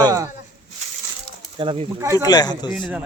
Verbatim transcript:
त्याला तुटलाय हात.